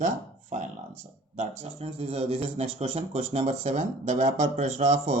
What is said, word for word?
the final answer. That's yes, friends. This is, this is next question. Question number seven. The vapor pressure of